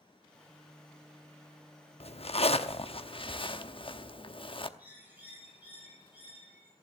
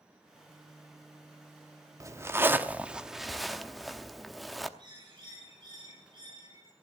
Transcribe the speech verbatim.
(no speech)